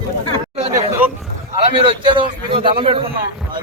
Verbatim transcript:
అలా మీరు వచ్చారు, మీకు దండం పెట్టుకున్నాం.